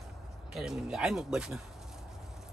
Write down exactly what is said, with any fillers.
Cái này mình gãi một bịch nè.